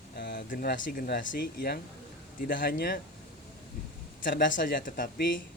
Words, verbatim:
uh, generasi-generasi yang tidak hanya cerdas saja tetapi